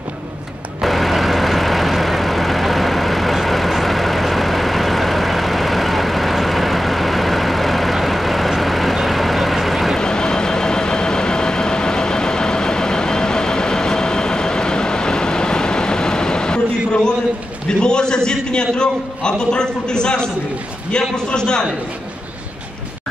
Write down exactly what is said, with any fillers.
Пригоди відбулося зіткнення трьох автотранспортних засобів. Є постраждалі.